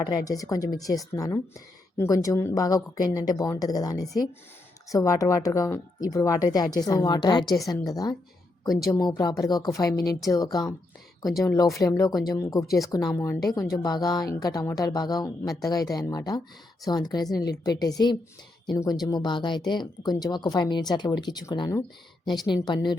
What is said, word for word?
Water add చేసి కొంచెం mix చేస్తున్నాను. ఇంకొంచెం బాగా కుక్ అయిందంటే బాగుంటుంది కదా అనేసి. సో వాటర్ వాటర్గా ఇప్పుడు వాటర్ అయితే యాడ్ చేసాను. వాటర్ యాడ్ చేశాను కదా, కొంచెము ప్రాపర్గా ఒక ఫైవ్ మినిట్స్ ఒక కొంచెం లో ఫ్లేమ్లో కొంచెం కుక్ చేసుకున్నాము అంటే కొంచెం బాగా ఇంకా టమాటాలు బాగా మెత్తగా అవుతాయి అన్నమాట. సో అందుకనేసి నేను లిడ్ పెట్టేసి నేను కొంచెము బాగా అయితే కొంచెం ఒక ఫైవ్ మినిట్స్ అట్లా ఉడికించుకున్నాను. నెక్స్ట్ నేను పన్నీర్